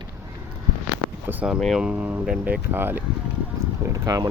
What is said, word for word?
ഇപ്പോൾ സമയം രണ്ടേ കാല്. കാമൺ